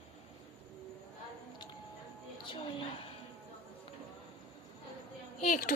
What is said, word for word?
চলো একটু